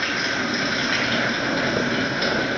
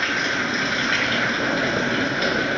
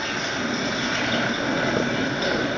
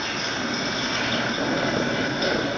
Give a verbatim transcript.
(no speech)